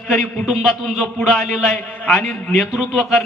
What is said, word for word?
शेतकरी कुटुंबातून जो पुढे आलेला आहे आणि नेतृत्व